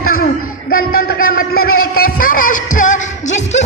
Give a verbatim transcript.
गणतंत्र का मतलब है एक ऐसा राष्ट्र जिसकी